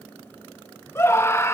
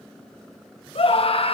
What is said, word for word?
(no speech)